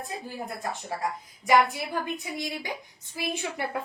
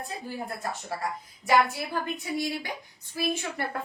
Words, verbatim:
আছে দুই হাজার চারশো টাকা। যার যেভাবে ইচ্ছা নিয়ে নেবে, স্ক্রিনশট